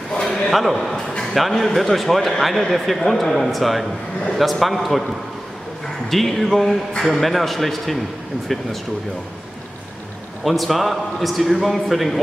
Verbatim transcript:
Hallo, Daniel wird euch heute eine der vier Grundübungen zeigen. Das Bankdrücken. Die Übung für Männer schlechthin im Fitnessstudio. Und zwar ist die Übung für den